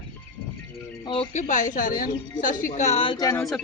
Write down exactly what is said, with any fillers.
Okay bye ਸਾਰਿਆਂ ਨੂੰ, ਸਤਿ ਸ਼੍ਰੀ ਅਕਾਲ। ਚੈਨਲ